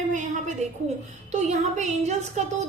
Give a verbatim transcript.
मैं यहाँ पे देखूं तो यहाँ पे एंजल्स का तो